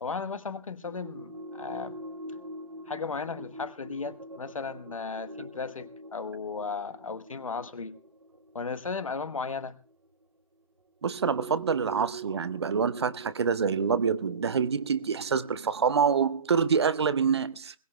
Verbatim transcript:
هو احنا مثلا ممكن نستخدم آه حاجة معينة في الحفلة ديت، مثلا ثيم كلاسيك أو آه أو ثيم عصري، ولا نستخدم ألوان معينة؟ بُص، أنا بافضّل العصري، يعني بألوان فاتحة كده زي الأبيض والدهبي، دي بتدّي إحساس بالفخامة وبترضي أغلب الناس.